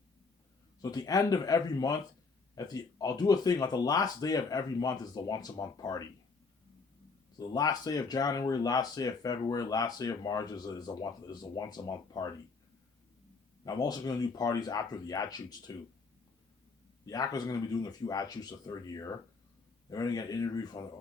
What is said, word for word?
So at the end of every month, at the I'll do a thing like the last day of every month is the once a month party. So the last day of January, last day of February, last day of March is a, is a once is a once a month party. Now I'm also going to do parties after the ad shoots too. The actors are going to be doing a few ad shoots the third year. They're going to get interviewed from